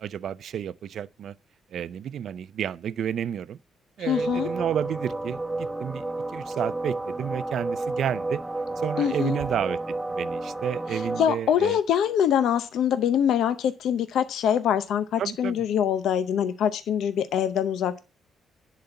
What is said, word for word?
Acaba bir şey yapacak mı? Eee, ne bileyim, hani, bir anda güvenemiyorum. Hı Eee, dedim ne hı. olabilir ki? Gittim, bir iki üç saat bekledim ve kendisi geldi. Hı Sonra evine hı. davet etti beni, işte. Ya, Evinde, oraya eee gelmeden aslında benim merak ettiğim birkaç şey var. Sen kaç Tabii, tabii. gündür yoldaydın? Hani, kaç gündür bir evden uzak